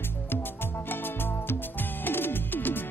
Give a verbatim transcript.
(no speech)